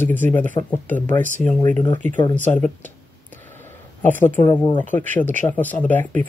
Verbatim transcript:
you can see by the front with the Bryce Young Radio Rookie card inside of it. I'll flip it over real quick, show the checklist on the back before